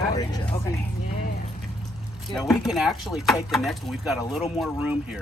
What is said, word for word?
Okay. Yeah. Now we can actually take the next one. We've got a little more room here.